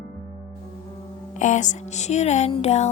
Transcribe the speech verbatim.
As she ran down